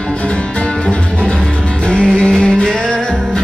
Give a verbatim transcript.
(no speech)